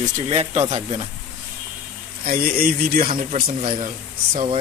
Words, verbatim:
ডিস্ট্রিক্টে একটাও থাকবে না। এই ভিডিও হান্ড্রেড পার্সেন্ট ভাইরাল। সবাই